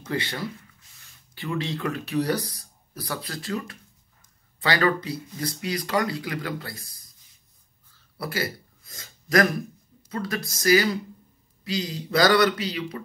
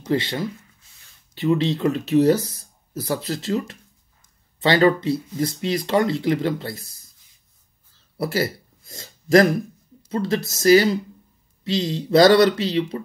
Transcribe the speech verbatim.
equation Q D equal to Q S. You substitute, find out P. This P is called equilibrium price. Okay. Then put that same P, wherever P you put,